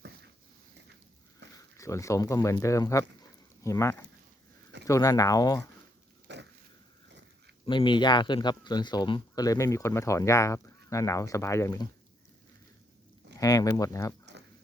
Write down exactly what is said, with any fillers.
ส่วนสมก็เหมือนเดิมครับหิมะช่วงหน้าหนาวไม่มีหญ้าขึ้นครับส่วนสมก็เลยไม่มีคนมาถอนหญ้าครับหน้าหนาวสบายอย่างนึงแห้งไปหมดนะครับ